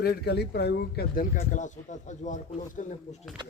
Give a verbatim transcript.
Parade के लिए प्रायोगिक अध्ययन का क्लास होता था जो आर्कोलॉजिकल ने पोस्टेड किया।